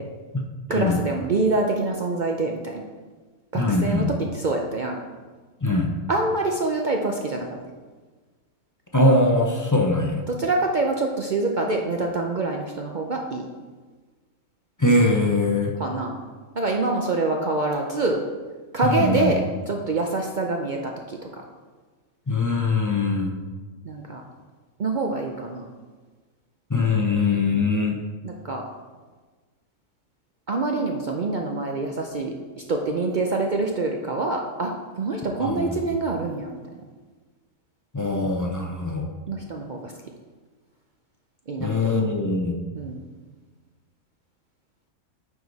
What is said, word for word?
クラスでもリーダー的な存在でみたいな、学生の時ってそうやったやん、うん、あんまりそういうタイプは好きじゃなかった。ああ、そうなんや。どちらかといえばちょっと静かで目立たんぐらいの人の方がいいへえかな。だから今もそれは変わらず、影でちょっと優しさが見えた時とかうーんなんかの方がいいかな。うーんなんかあまりにもそうみんなの前で優しい人って認定されてる人よりかは、あ、この人こんな一面があるんやみたいな、ああ、なるほどの人の方が好き。いいなって思う。うん